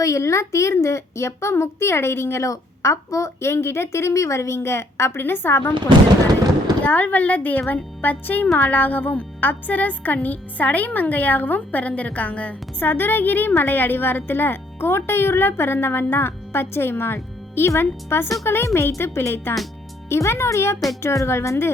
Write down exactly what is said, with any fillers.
இப்போ எல்லாம் தீர்ந்து எப்போ முக்தி அடைகிறீங்களோ அப்போ என்கிட்ட திரும்பி வருவீங்க அப்படின்னு சாபம் கொடுத்திருக்காரு. யாழ்வல்ல தேவன் பச்சை மாலாகவும் அப்சரஸ் கன்னி சடைமங்கையாகவும் பிறந்திருக்காங்க. சதுரகிரி மலை அடிவாரத்துல கோட்டையூர்ல பிறந்தவன் தான் பச்சைமால். இவன் பசுக்களை மேய்த்து பிழைத்தான். இவனுடைய பெற்றோர்கள் வந்து